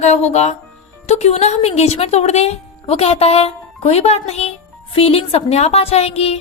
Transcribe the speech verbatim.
गया होगा, तो क्यों ना हम एंगेजमेंट तोड़ दें। वो कहता है कोई बात नहीं, फीलिंग्स अपने आप आ जाएंगी।